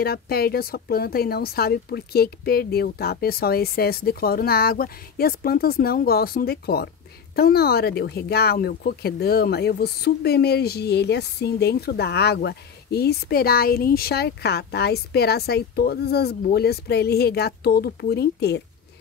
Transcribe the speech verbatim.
perde a sua planta e não sabe por que que perdeu, tá, pessoal? É excesso de cloro na água e as plantas não gostam de cloro. Então, na hora de eu regar o meu coquedama, eu vou submergir ele assim dentro da água e esperar ele encharcar, tá? Esperar sair todas as bolhas para ele regar todo por inteiro.